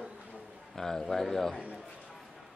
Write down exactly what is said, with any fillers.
À, quay vô.